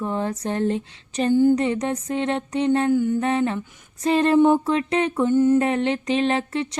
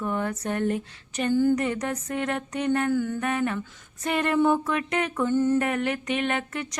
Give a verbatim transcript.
कौसले चंद दशरथ नंदनम सिर मुकुट कुंडल तिलक